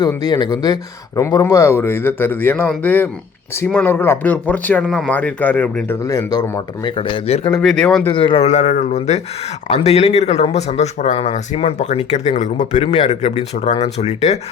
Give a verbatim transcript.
வந்து எனக்கு வந்து ரொம்ப ரொம்ப ஒரு இதை தருது. ஏன்னா வந்து சீமான் அவர்கள் அப்படி ஒரு புரட்சியாளனா மாறியிருக்காரு அப்படின்றதுல எந்த ஒரு மாற்றமே கிடையாது. ஏற்கனவே தேவாந்திர விளையாடர்கள் வந்து அந்த இளைஞர்கள் ரொம்ப சந்தோஷப்படுறாங்க, நாங்கள் சீமான் பக்கம் நிற்கிறது எங்களுக்கு ரொம்ப பெருமையாக இருக்குது அப்படின்னு சொல்கிறாங்கன்னு சொல்லிட்டு